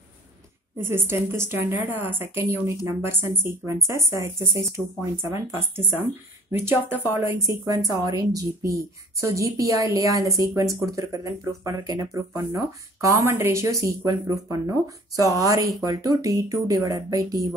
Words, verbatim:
This is tenth standard uh, second unit numbers and sequences, uh, exercise two point seven, first sum. Which of the following sequence are in G P? So G P I இல்லையா இந்த sequence கொடுத்திருக்கிறதுன்னு proof பண்ணறதுக்கு என்ன proof பண்ணனும்? Common ratios equal proof பண்ணனும். So R equal to T two divided by T one.